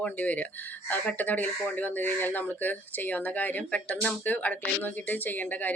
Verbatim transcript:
പോകേണ്ടി വരിക. പെട്ടെന്ന് എവിടെയെങ്കിലും പോകേണ്ടി വന്നു കഴിഞ്ഞാൽ നമുക്ക് ചെയ്യാവുന്ന കാര്യം പെട്ടെന്ന് നമുക്ക് അടുക്കളയിൽ നോക്കിയിട്ട് ചെയ്യേണ്ട കാര്യം